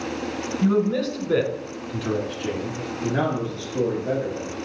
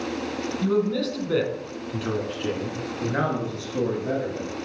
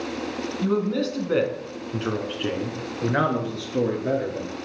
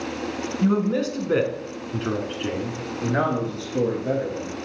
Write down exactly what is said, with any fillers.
You have missed a bit, interrupts Jane, who now knows the story better than